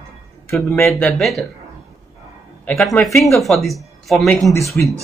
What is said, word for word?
could be made that better. I cut my finger for this for making these wheels.